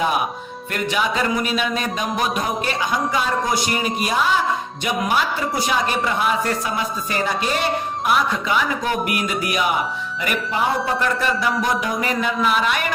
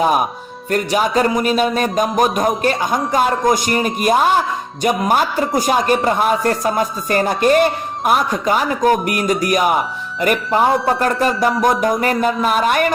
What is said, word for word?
फिर जाकर मुनिनर ने दंभोद्धव के अहंकार को क्षीण किया। जब मात्र कुशा के प्रहार से समस्त सेना के आंख कान को बींद दिया। अरे पांव पकड़कर दंभोद्धव ने नर नारायण